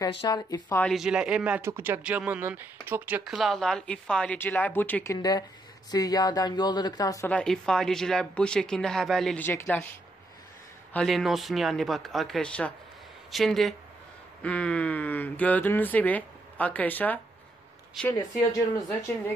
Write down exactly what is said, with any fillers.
Arkadaşlar ifadeciler emel çokacak camının çokça kılarlar ifadeciler bu şekilde siyahdan yolladıktan sonra ifadeciler bu şekilde haberleyecekler. Haberin olsun yani bak arkadaşlar. Şimdi hmm, gördüğünüz gibi arkadaşlar şimdi siyahcımızı şimdi